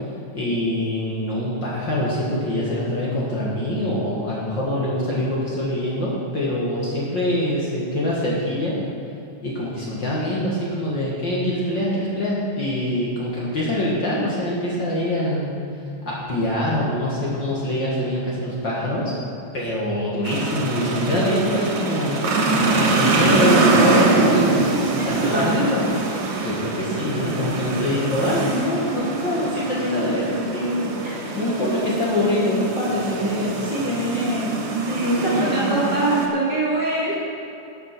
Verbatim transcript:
y no un pájaro, siento que ya se atreve contra mí o a lo mejor no le gusta el libro que estoy leyendo, pero siempre se queda cerquilla y como que se me queda viendo así como de, ¿qué? ¿Quieres pelear? ¿Quieres pelear? Y como que empieza a gritar, o sea, empieza ahí a, a piar o no sé cómo se le diga a los pájaros, pero durísimo, y se me queda viendo así como, yo creo que sí, como que me dijo, ah, no, no, no, sí te queda de ver, no importa que está aburrido, no pasa, sí, sí, sí, sí, sí, sí, sí, sí, sí, sí, sí, sí, sí, sí, sí, sí, sí, sí, sí, sí, sí, sí, sí, sí, sí, sí, sí, sí, sí, sí,